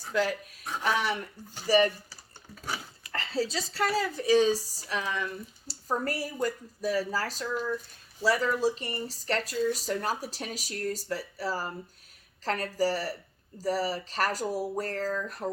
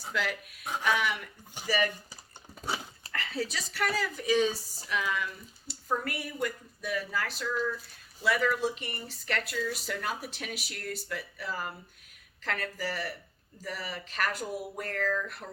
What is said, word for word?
but um, the it just kind of is, um, for me, with the nicer leather looking Skechers, so not the tennis shoes, but um, kind of the the casual wear or